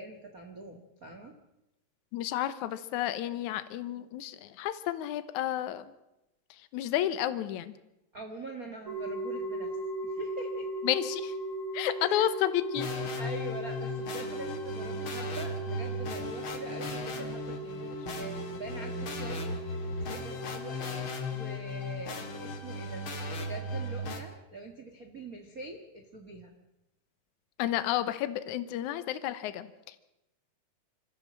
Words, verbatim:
كانت عندهم، فاهمة؟ مش عارفة بس يعني يعني مش حاسة إن هيبقى مش زي الأول يعني. عموما أنا هجربهولك بنفسي. ماشي أنا واثقة فيكي. أيوه لأ بس بجد لازم تجربيه مرة، بجد الموضوع حلو أوي وهتندموش، باين عكس الشاي واسمه إيه ده؟ بجد اللقة لو أنتِ بتحبي الملفي اطلبيها. أنا آه باحب أنتِ أنا عايزة أسألِك على حاجة.